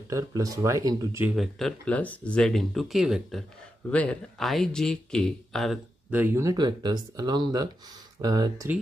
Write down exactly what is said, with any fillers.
vector plus y into j vector plus z into k vector, where I, j, k are the unit vectors along the uh, three